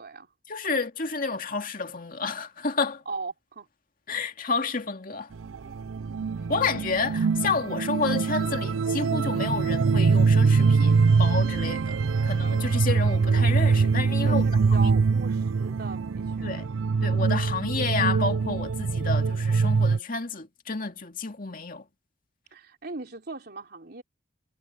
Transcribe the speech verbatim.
对啊。就是就是那种超市的风格，哦，哼超市风格。我感觉像我生活的圈子里，几乎就没有人会用奢侈品包之类的，可能就这些人我不太认识。但是因为我的行业，务实的，的确。对对，我的行业呀，包括我自己的就是生活的圈子，真的就几乎没有。哎，你是做什么行业？